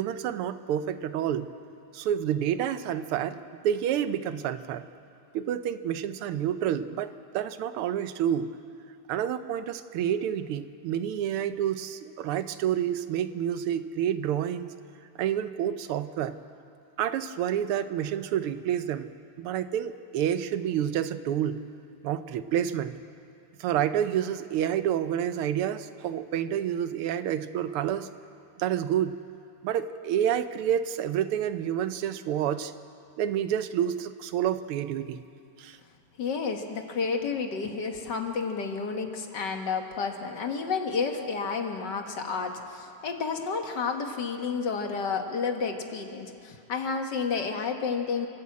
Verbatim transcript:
Humans are not perfect at all. So if the data is unfair, the A I becomes unfair. People think machines are neutral, but that is not always true. Another point is creativity. Many A I tools write stories, make music, create drawings, and even code software. Artists worry that machines will replace them, but I think A I should be used as a tool, not replacement. If a writer uses A I to organize ideas or a painter uses A I to explore colors, that is good. But if A I creates everything and humans just watch, then we just lose the soul of creativity. Yes, the creativity is something the unique and uh, personal. And even if A I marks arts, it does not have the feelings or uh, lived experience. I have seen the A I painting